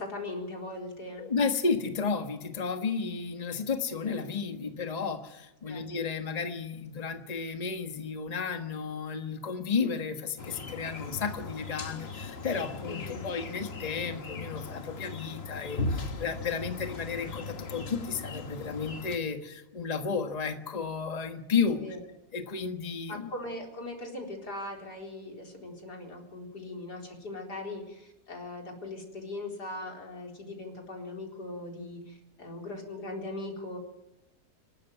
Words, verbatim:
Satamente a volte. Beh sì, ti trovi ti trovi nella situazione, la vivi, però voglio dire, Certo. magari durante mesi o un anno il convivere fa sì che si creano un sacco di legami, però appunto poi nel tempo ognuno fa la propria vita e vera veramente rimanere in contatto con tutti sarebbe veramente un lavoro, ecco, in È più vero. e Ma quindi come come per esempio tra tra i adesso menzionavi, no, coinquilini, no, c'è chi magari, ehm, da quell'esperienza, ehm, chi diventa poi un amico di ehm, un gros un grande amico